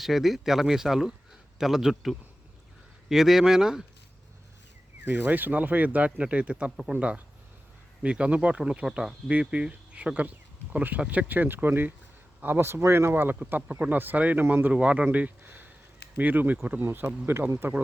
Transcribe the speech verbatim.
చేది తెల్ల మీసాలు, తెల్ల జుట్టు. ఏదేమైనా మీ వయసు నలభై దాటినట్టయితే తప్పకుండా మీకు అందుబాటులో ఉన్న చోట బీపీ, షుగర్, కొలెస్ట్రాల్ చెక్ చేయించుకోండి. అవసరమైన వాళ్ళకు తప్పకుండా సరైన మందులు వాడండి. మీరు మీ కుటుంబం సభ్యులంతా కూడా